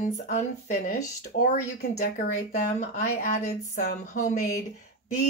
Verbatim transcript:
unfinished, or you can decorate them. I added some homemade beads